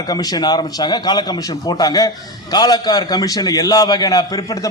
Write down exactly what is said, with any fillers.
Commission ஆரம்பிச்சாங்க, கால commission போட்டாங்க. காலக்கார் கமிஷன் எல்லா வகையான பிற்படுத்த